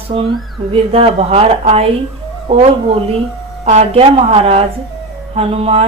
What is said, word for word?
सुन वृद्धा बाहर आई और बोली, आज्ञा महाराज। हनुमान